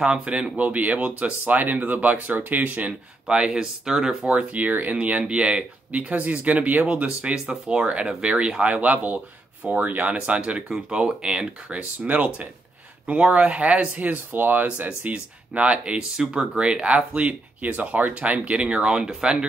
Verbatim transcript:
confident will be able to slide into the Bucks rotation by his third or fourth year in the N B A, because he's going to be able to space the floor at a very high level for Giannis Antetokounmpo and Khris Middleton. Nwora has his flaws, as he's not a super great athlete. He has a hard time getting around defenders.